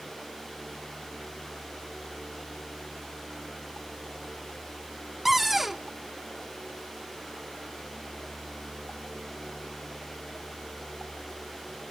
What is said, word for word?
(no speech)